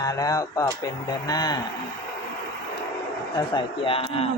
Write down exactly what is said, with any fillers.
แล้วก็เป็นเดินหน้าถ้าใส่เกียร์